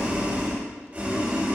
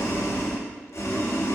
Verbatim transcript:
(no speech)